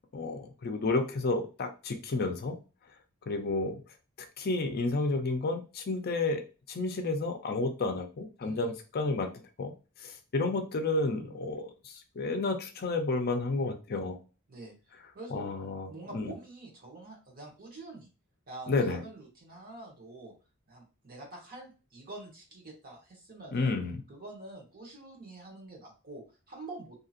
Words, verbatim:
어 그리고 노력해서 딱 지키면서 그리고 특히 인상적인 건 침대 침실에서 아무것도 안 하고 잠자는 습관을 만드는 거. 이런 것들은 어 꽤나 추천해 볼 만한 것 같아요. 네. 그래서 아 뭔가 음. 몸이 적응하 그냥 꾸준히 그냥 네네. 작은 루틴 하나라도 그냥 '내가 딱 할 이거는 지키겠다.' 했으면은 음. 그거는 꾸준히 하는 게 낫고 한 번 못